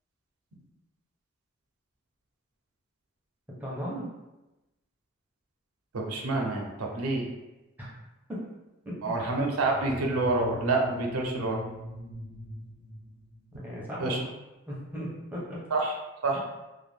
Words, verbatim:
الطهنان. طب اشمعنى يعني؟ طب ليه؟ ما هو الحمام ساعات بيطير لورا بر- لا ما بيطيرش لورا. يعني صح قشطة. برضه. صح صح.